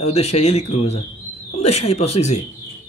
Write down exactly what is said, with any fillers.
Eu deixei ele cruza. Vamos deixar aí para vocês verem.